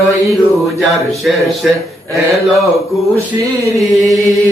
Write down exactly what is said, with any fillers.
রোজার শেষে এলো খুশির